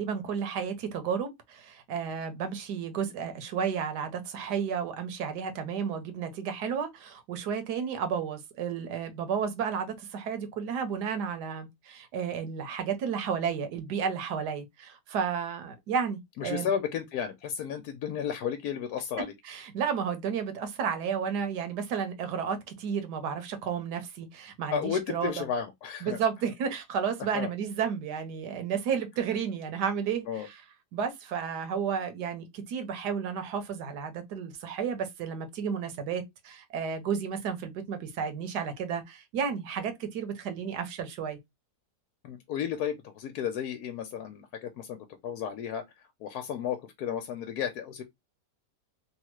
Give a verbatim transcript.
تقريبًا كل حياتي تجارب، آآ بامشي جزء شوية على عادات صحية وأمشي عليها تمام وأجيب نتيجة حلوة، وشوية تاني أبوّظ، ال آآ بابوّظ بقى العادات الصحية دي كلّها بناءً على آآ الحاجات اللي حواليّا، البيئة اللي حواليّا، فيعني مش آآ بسببِك أنتِ يعني، بتحسّي إن أنتِ الدنيا اللي حواليكِ هي اللي بتأثّر عليكِ. لأ، ما هو الدنيا بتأثّر عليّا وأنا يعني مثلًا إغراءات كتير، ما باعرفش أقاوم نَفْسي، ما آه، عنديش وأنتِ بتمشي إرادة، معاهم. بالضبط كده، خلاص بقى أنا أها، ما ليش ذنب يعني الناس هي اللي بتغريني، أنا هاعمل إيه؟ آه. بس، فهو يعني كتير باحاول إن أنا أحافظ على العادات الصحية، بس لمّا بتيجي مناسبات، آآ جوزي مثلًا في البيت ما بيساعدنيش على كده، يعني حاجات كتير بتخلّيني أفشل شوية. إمم، قولي لي طيب بتفاصيل كده زي إيه مثلًا، حاجات مثلًا كنتِ محافظة عليها وحصل موقف كده مثلًا رجعتِ أو سِبتِ